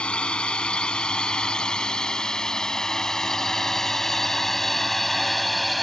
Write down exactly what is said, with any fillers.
(no speech)